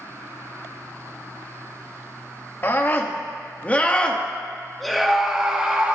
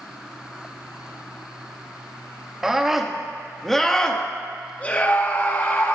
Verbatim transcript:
Ah! Ah! Ah!